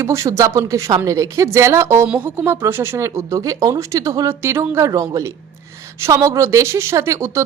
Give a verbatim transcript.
দিবস উদযাপনকে সামনে রেখে জেলা ও মহকুমা প্রশাসনের উদ্যোগে অনুষ্ঠিত হলো তিরঙ্গার রঙ্গোলি। সমগ্র দেশের সাথে উত্তর